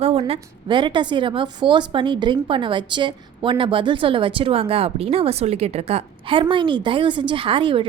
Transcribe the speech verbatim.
உன்னை விரட்ட சீரமை ஃபோர்ஸ் பண்ணி ட்ரிங்க் பண்ண வச்சு உன்னை பதில் சொல்ல வச்சிருவாங்க அப்படின்னு அவள் சொல்லிக்கிட்டு இருக்கா. ஹெர்மைனி தயவு செஞ்சு ஹாரியை விட்டு